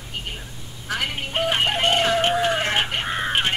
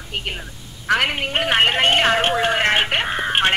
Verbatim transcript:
പ്രവർത്തിക്കുന്നത്. അങ്ങനെ നിങ്ങൾ നല്ല നല്ല അറിവുള്ളവരായിട്ട്